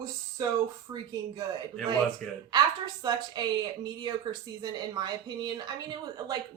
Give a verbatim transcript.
was so freaking good. It like, was good. After such a mediocre season, in my opinion, I mean, it was like